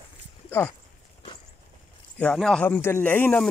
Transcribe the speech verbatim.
اه يعني اه مدلعينه.